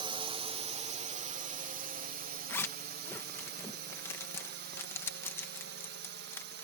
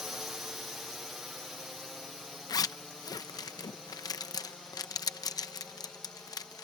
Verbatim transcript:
(no speech)